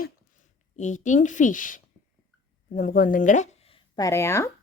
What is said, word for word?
Eating fish. നമുക്കൊന്നും കൂടെ പറയാം.